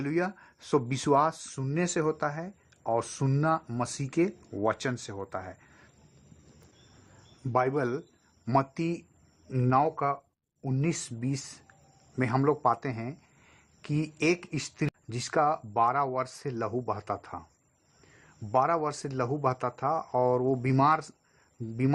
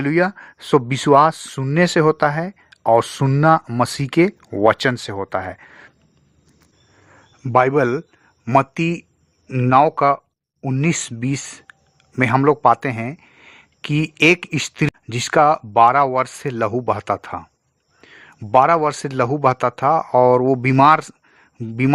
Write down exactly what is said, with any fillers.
Hallelujah. सो विश्वास सुनने से होता है और सुनना मसीह के वचन से होता है। बाइबल मत्ती नौ का उन्नीस बीस में हम लोग पाते हैं कि एक स्त्री जिसका बारह वर्ष से लहू बहता था, बारह वर्ष से लहू बहता था और वो बीमार बीमार